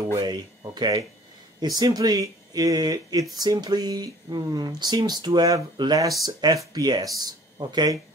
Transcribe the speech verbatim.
way. Okay, it simply it, it simply um, seems to have less F P S. Okay.